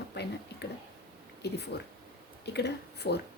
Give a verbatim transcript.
పైన ఇక్కడ ఇది ఫోర్, ఇక్కడ ఫోర్,